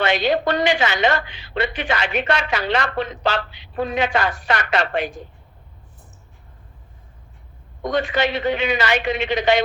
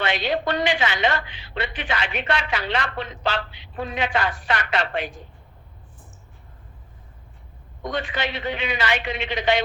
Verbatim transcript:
पाहिजे, पुण्य झालं, वृत्तीचा अधिकार चांगला, पाप पुण्याचा साठा पाहिजे. उगाच काही करणे नाही करणीकडे काय